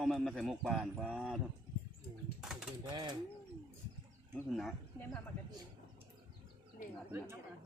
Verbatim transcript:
มันมาใส่หมกปลาปลาทุกเป็นแท้นู้นนะเนี่ยมามากระถิ่นเลี้ยง